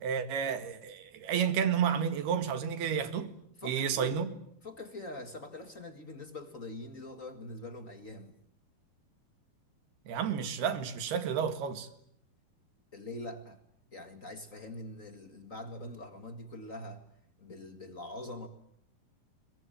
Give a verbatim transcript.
آه، ايا كان هم عاملين ايه جوه مش عاوزين يجي ياخدوه فكر فيها يصينوه. فكر فيها سبعة آلاف سنة دي بالنسبة للفضائيين، دي تعتبر بالنسبة لهم أيام. يا عم مش، لا مش بالشكل دوت خالص. ليه لأ؟ يعني أنت عايز تفهمني إن ال- بعد ما بنوا الأهرامات دي كلها بال- بالعظمة